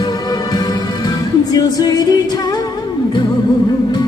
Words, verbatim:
酒醉的探戈。